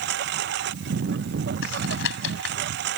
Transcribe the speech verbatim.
(no speech)